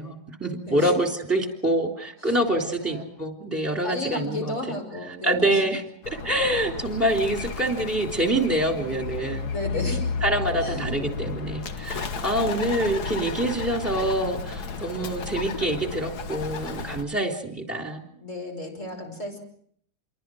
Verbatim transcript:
몰아볼 수도 있고 끊어볼 수도 있고 네 여러 빨리 가지가 있는 것 감기도 같아요. 하고 아 네네. 네. 정말 이 습관들이 재밌네요 보면은. 네네. 사람마다 다 다르기 때문에. 아 오늘 이렇게 얘기해 주셔서 너무 재밌게 얘기 들었고 감사했습니다. 네네. 대화 감사했습